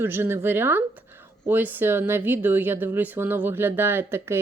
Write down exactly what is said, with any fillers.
розповсюджений варіант. Ось на відео, я дивлюсь, воно виглядає таке